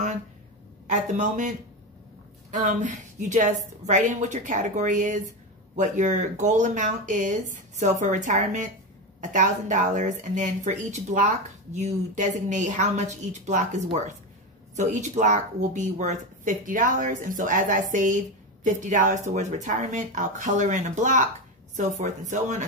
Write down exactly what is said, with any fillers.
on at the moment. Um, you just write in what your category is, what your goal amount is. So for retirement, one thousand dollars. And then for each block, you designate how much each block is worth. So each block will be worth fifty dollars. And so as I save fifty dollars towards retirement, I'll color in a block, so forth and so on,